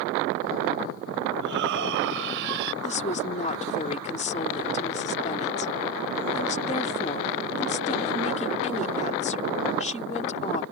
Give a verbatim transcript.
This was not very consoling to Missus Bennet, and therefore, instead of making any answer, she went on.